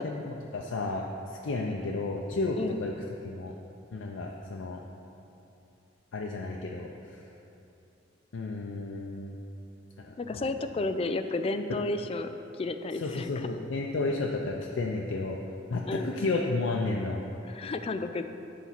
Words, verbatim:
とかさ、好きやねんけど、中国とか行くときも、なんか、その、あれじゃないけど、うーん、なんかそういうところでよく伝統衣装着れたりそうそうそうそう、するかな。伝統衣装とか着てんねんけど、全く着ようと思わんねんな。韓国